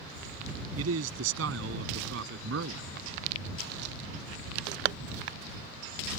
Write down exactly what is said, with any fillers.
It is the style of the prophet Merlin.